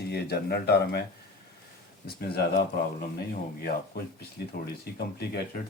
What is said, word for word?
ये general term है, इसमें ज़्यादा प्रॉब्लम नहीं होगी आपको। पिछली थोड़ी सी कॉम्प्लिकेटेड